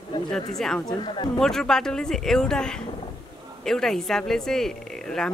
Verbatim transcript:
जति चाहिँ आउँछन्। मोटर बाटोले चाहिँ एउटा एउटा हिसाबले चाहिँ राम्रो